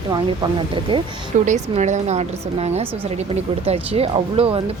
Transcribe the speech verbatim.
வாங்கியிருப்பாங்கட்டுருக்கு. Two days முன்னாடி தான் வந்து ஆர்டர் சொன்னாங்க. ஸோ ரெடி பண்ணி கொடுத்தாச்சு. அவ்வளோ வந்து